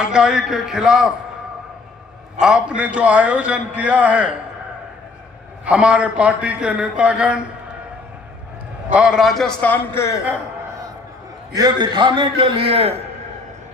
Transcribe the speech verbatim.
महंगाई के खिलाफ आपने जो आयोजन किया है, हमारे पार्टी के नेतागण और राजस्थान के, ये दिखाने के लिए